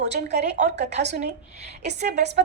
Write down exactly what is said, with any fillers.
भोजन करें और कथा सुने। इससे बृहस्पति